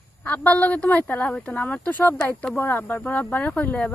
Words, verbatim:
আব্বার লগে তোমার তালা হইতো না, আমার তো সব দায়িত্ব বড় আব্বার, বড় আব্বারে কইলে